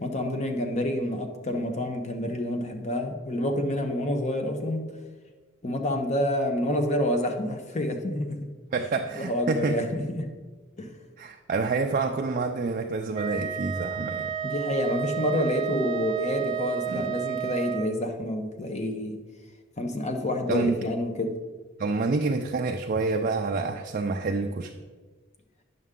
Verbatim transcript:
مطعم دنيا الجمبري من اكتر مطاعم الجمبري اللي انا بحبها واللي باكل منها من وانا صغير اصلا. المطعم ده من وانا صغير هو زحمه حرفيا. الله اكبر يعني. انا حقيقة فعلا كل ما اعدي من هناك لازم الاقي فيه زحمه يعني. دي حقيقة مفيش مرة لقيته هادي خالص، لا لازم كده ايه تلاقيه زحمة وتلاقيه خمسين ألف واحد طب واقف يعني وكده. طب ما نيجي نتخانق شويه بقى على احسن محل كشري.